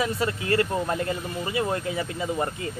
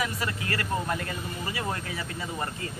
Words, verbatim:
Sensor കീറിപ്പോവും അല്ലെങ്കിൽ അത് മുറിഞ്ഞു പോയി കഴിഞ്ഞാൽ പിന്നെ അത് വർക്ക് ചെയ്തില്ല.